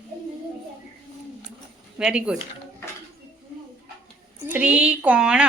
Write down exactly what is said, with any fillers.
Very good. ત્રિકોણ.